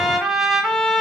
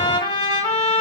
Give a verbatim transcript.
(no speech)